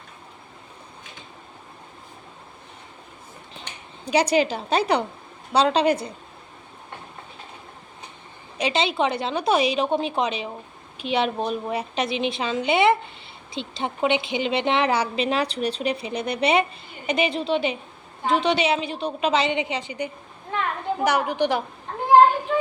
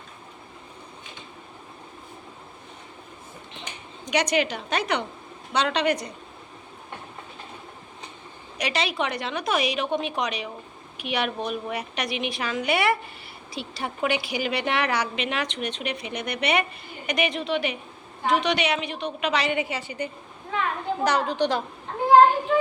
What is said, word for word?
গেছে এটা, তাই তো? বারোটা বেজে এটাই করে জানো তো, এইরকমই করে ও। কী আর বলবো, একটা জিনিস আনলে ঠিকঠাক করে খেলবে না, রাখবে না, ছুঁড়ে ছুঁড়ে ফেলে দেবে। এ দে জুতো দে, জুতো দে, আমি জুতোটা বাইরে রেখে আসি, দে দাও জুতো দাও।